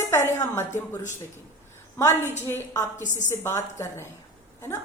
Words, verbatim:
पहले हम मध्यम पुरुष देखेंगे। मान लीजिए आप किसी से बात कर रहे हैं, है ना,